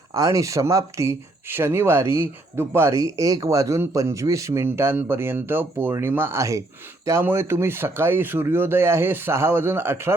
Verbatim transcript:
आणि समाप्ती शनिवारी दुपारी एक वाजून पंचवीस मिनिटांपर्यंत पौर्णिमा आहे. त्यामुळे तुम्ही सकाळी सूर्योदय आहे सहा वाजून अठरा